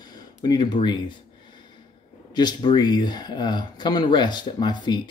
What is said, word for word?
We need to breathe. Just breathe. Uh, come and rest at my feet.